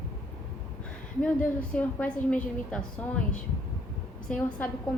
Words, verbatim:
Meu Deus, o Senhor conhece as minhas limitações. O Senhor sabe como